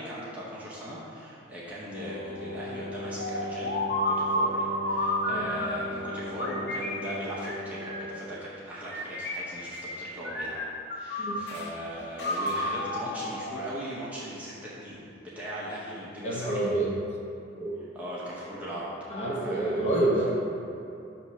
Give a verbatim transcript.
كانت بتاع اتناشر سنة، آه، كان ل- للأهلي قدام اسكندرية كوتيفوار. آه، كوتيفوار، وكان ده بيلعب في بوتيكا كده، فده كانت أحلى الحاجات في حياتي إني شفت بوتيكا وهو بيلعب. آه، وحضرت ماتش مشهور قوي، ماتش ال ستة اتنين بتاع الأهلي والإنتاج يا نهار السكندري. ابيض. اه اللي كان في برج العرب. عارفه، آه، قريب ده.